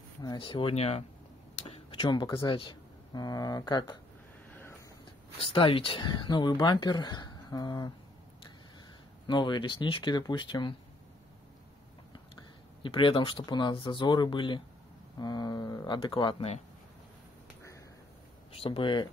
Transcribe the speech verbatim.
Сегодня хочу вам показать, как вставить новый бампер, новые реснички, допустим, и при этом, чтобы у нас зазоры были адекватные, чтобы